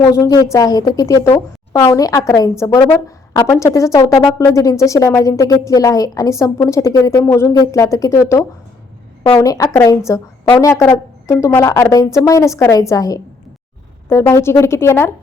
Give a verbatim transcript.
मोजून घ्यायचा आहे तर किती येतो, पावणे अकरा इंच बरोबर। आपण छातीचा चौथा भाग प्लस दीड इंच शिलाई मार्जिन ते घेतलेला आहे आणि संपूर्ण छातीकडे ते मोजून घेतला तर किती होतो, पावणे अकरा इंच। पावणे अकरातून तुम्हाला अर्धा इंच मायनस करायचं आहे तर बाहीची घडी किती येणार,